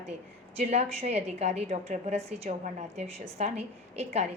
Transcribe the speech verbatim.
જિલ્લા ક્ષય અધિકારી ડોક્ટર ભરતસિંહ ચૌહાણના અધ્યક્ષ સ્થાને એક કાર્ય